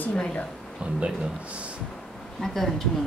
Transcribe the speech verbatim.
细微的，很累的，那个很出名。